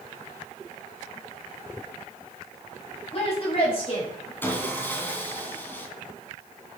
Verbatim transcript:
Where's the redskin?